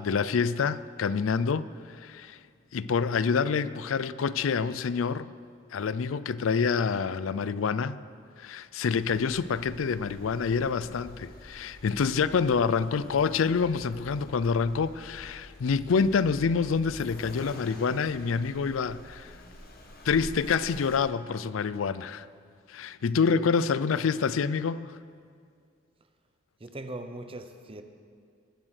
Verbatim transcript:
de la fiesta caminando y por ayudarle a empujar el coche a un señor, al amigo que traía la marihuana, se le cayó su paquete de marihuana y era bastante. Entonces ya cuando arrancó el coche, ahí lo íbamos empujando, cuando arrancó, ni cuenta nos dimos dónde se le cayó la marihuana y mi amigo iba triste, casi lloraba por su marihuana. ¿Y tú recuerdas alguna fiesta así, amigo? Yo tengo muchas fiestas.